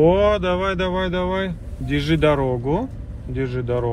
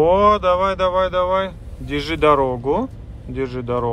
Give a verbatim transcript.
О, давай, давай, давай. Держи дорогу. Держи дорогу.